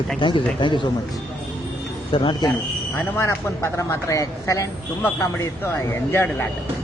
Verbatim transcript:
Thank you sir, thank you so much sir. ಮಾಡ್ತೀನಿ. ಹನುಮಾನಪ್ಪನ ಪಾತ್ರ ಮಾತ್ರ ಎಕ್ಸಲೆಂಟ್, ತುಂಬ ಕಾಮಿಡಿ ಇತ್ತು. I enjoyed lot.